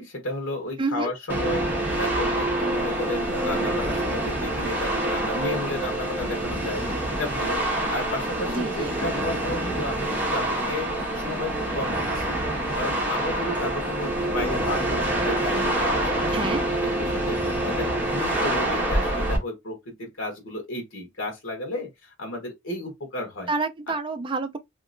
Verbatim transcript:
সেটা হলো ওই হু, হু। খাওয়ার সময় এখন একটু মনে করেন রান্না-বান্নার সময় যদি একটু রান্না-বান্না মেয়ে হলে রান্না-বান্না দেখানো যায়, এটা ভালো। আর পাশাপাশি জি, জি। এটা হওয়ার পর কিন্তু আমি কিন্তু আমাকে সময়ের একটু অভাব আছে। কারণ আমরা যদি কারো জন্য একটু বাইরে বাজার করতে যাই, অনেক সময় হ্যাঁ। সকাল থেকে বসে থাকি। এটা হুট করে যেটা আসলে দেখো ওই প্রকৃতির কাজগুলো এইটি। গাছ লাগালে আমাদের এই উপকার হয়। তারা কিন্তু আ আরো ভালো প